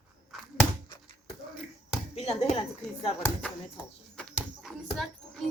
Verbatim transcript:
Bir yanda Helen krizler var. Ben söylemeye çalışıyorum. Krizler